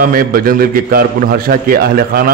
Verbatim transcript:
में बजरंग दल के कारकुन हर्षा के अहल खाना